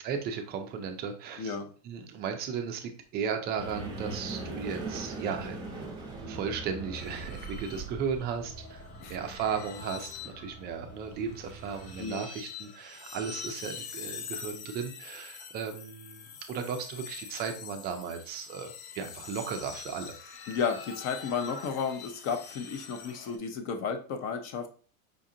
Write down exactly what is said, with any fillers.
zeitliche Komponente. Ja. Hm, meinst du denn, es liegt eher daran, dass du jetzt, ja, ein vollständig entwickeltes Gehirn hast, mehr Erfahrung hast, natürlich mehr, ne, Lebenserfahrung, mehr Mhm. Nachrichten, alles ist ja im, äh, Gehirn drin. Ähm, oder glaubst du wirklich, die Zeiten waren damals, äh, ja, einfach lockerer für alle? Ja, die Zeiten waren lockerer und es gab, finde ich, noch nicht so diese Gewaltbereitschaft